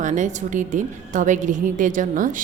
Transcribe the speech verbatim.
মানে ছুটির দিন, তবে গৃহিণীদের জন্য